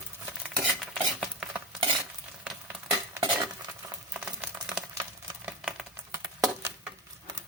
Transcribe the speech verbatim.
(no speech)